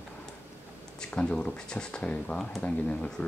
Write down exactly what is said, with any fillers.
직관적으로 피처 스타일과 해당 기능을 불러